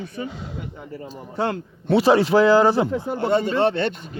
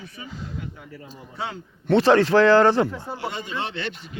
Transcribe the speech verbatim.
Ali Rama. Tamam. Muhtar itfaiye aradı mı? Aradık abi hepsi.